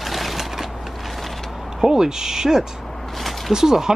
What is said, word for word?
Holy shit! This was a hundred.